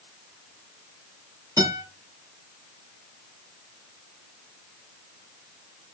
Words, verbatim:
(no speech)